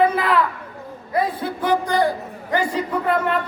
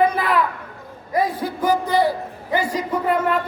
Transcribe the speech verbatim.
এই শিক্ষকদের এই শিক্ষকরা